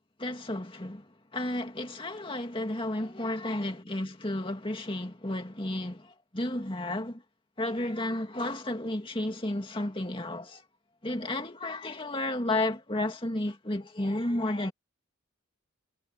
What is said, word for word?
That's so true. Uh, it's highlighted how important it is to appreciate what you do have rather than constantly chasing something else. Did any particular life resonate with you more than